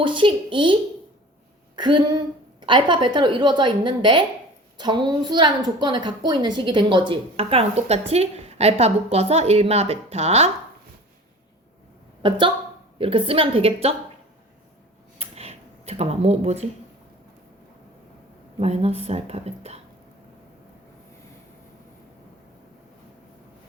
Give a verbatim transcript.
식이 근 알파 베타로 이루어져 있는데 정수라는 조건을 갖고 있는 식이 된 거지. 아까랑 똑같이 알파 묶어서 일마 베타. 맞죠? 이렇게 쓰면 되겠죠? 잠깐만, 뭐, 뭐지? 마이너스 알파 베타.